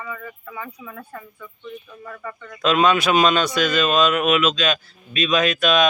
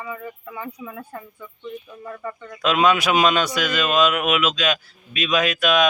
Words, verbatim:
আমার একটা মান সম্মান আছে, আমি জব করি, তোমার বাপের তোর মান সম্মান আছে যে ওর ওই লোকে বিবাহিতা